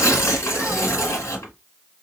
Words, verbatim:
(no speech)